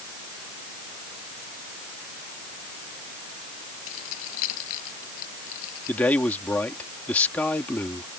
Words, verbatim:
The day was bright, the sky blue,